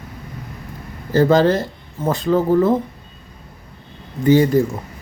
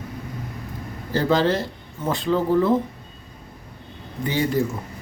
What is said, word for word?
এবারে মশলাগুলো দিয়ে দেব।